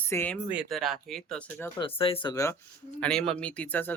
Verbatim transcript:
Same weather आहे, तसंच्या तसं आहे सगळं. आणि मम्मी तिचा